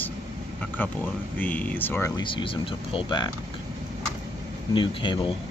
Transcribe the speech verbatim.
a couple of these, or at least use them to pull back new cable